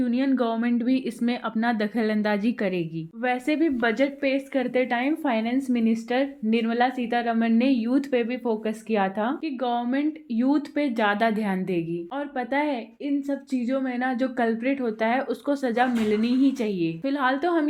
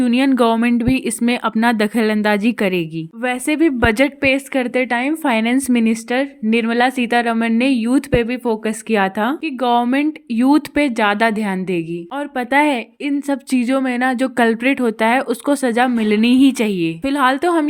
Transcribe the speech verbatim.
Union government भी इसमें अपना दखलंदाजी करेगी। वैसे भी बजट पेश करते time finance minister Nirmala Sitharaman ने यूथ पे भी फोकस किया था कि गवर्नमेंट यूथ पे ज्यादा ध्यान देगी। और पता है इन सब चीजों में ना जो कल्प्रिट होता है उसको सजा मिलनी ही चाहिए। फिलहाल तो हम